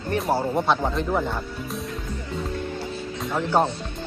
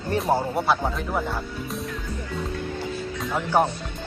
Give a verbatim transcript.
นี่หมอบอกว่าผัดหวัดให้ด้วนนะครับเอาอีกกล้อง